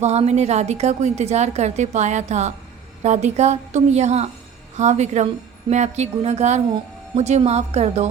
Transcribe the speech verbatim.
वहाँ मैंने राधिका को इंतज़ार करते पाया था। राधिका, तुम यहाँ? हाँ विक्रम, मैं आपकी गुनहगार हूँ, मुझे माफ़ कर दो।